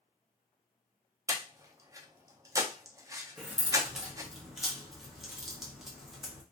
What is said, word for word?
(no speech)